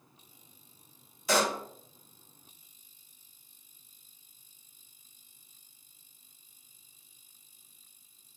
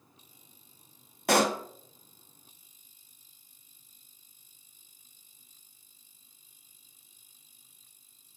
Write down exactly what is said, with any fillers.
(no speech)